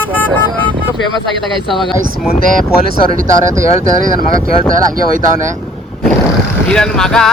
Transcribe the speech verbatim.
Famous ಆಗಿದೆ guys. ಅವಾಗ guys ಮುಂದೆ ಪೊಲೀಸವ್ರು ಹಿಡಿತಾವ್ರೆ ಅಂತ ಹೇಳ್ತಾ ಇದ್ರೆ ನನ್ನ ಮಗ ಕೇಳ್ತಾ ಇಲ್ಲ, ಹಂಗೆ ಹೋಯ್ತಾವನೆ. ಈ ನನ್ನ ಮಗ